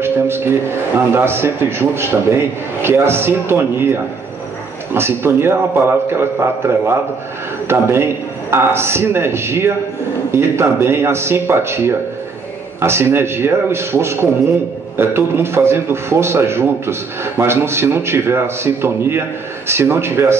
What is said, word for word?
Temos que andar sempre juntos também, que é a sintonia. A sintonia é uma palavra que ela está atrelada também à sinergia e também à simpatia. A sinergia é o esforço comum, é todo mundo fazendo força juntos, mas não, se não tiver a sintonia, se não tiver a